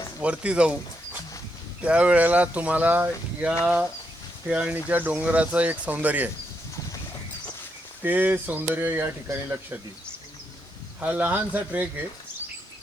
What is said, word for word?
वरती जाऊ त्यावेळेला तुम्हाला या टेहाळणीच्या डोंगराचं एक सौंदर्य आहे ते सौंदर्य या ठिकाणी लक्षात येईल. हा लहानसा ट्रेक आहे.